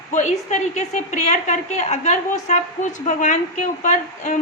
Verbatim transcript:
वो इस तरीके से प्रेयर करके अगर वो सब कुछ भगवान के ऊपर